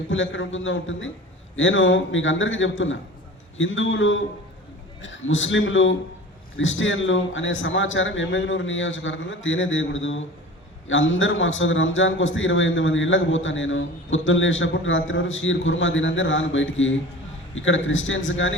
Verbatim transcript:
Temple ఎక్కడ ఉంటుందో ఉంటుంది. నేను మీకు అందరికీ చెప్తున్నా, హిందువులు, ముస్లింలు, క్రిస్టియన్లు అనే సమాచారం ఎమ్మెగనూరు నియోజకవర్గంలో తేనే దేగుడదు. అందరూ మాకు సోదరు రంజాన్కి వస్తే ఇరవై ఎనిమిది మంది ఇళ్ళకి పోతాను నేను. పొద్దున్న లేచినప్పుడు రాత్రి వరకు షీర్ కుర్మా తినందే రాను బయటికి. ఇక్కడ క్రిస్టియన్స్ కానీ